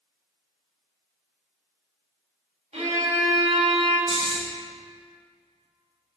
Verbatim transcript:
(no speech)